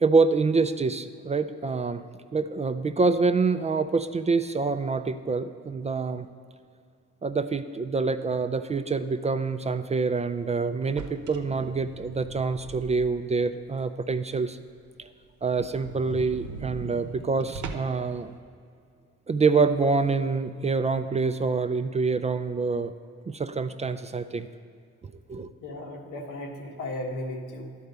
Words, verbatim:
about injustice, right? Um, like uh, because when uh, opportunities are not equal, the uh, the future the like uh, the future becomes unfair, and uh, many people not get the chance to live their uh, potentials uh, simply, and uh, because uh, they were born in a wrong place or into a wrong uh, circumstances, I think. Yeah, definitely. I agree with you.